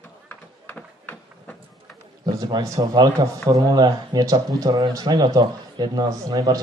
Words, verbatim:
Drodzy Państwo, walka w formule miecza półtoraręcznego to jedna z najbardziej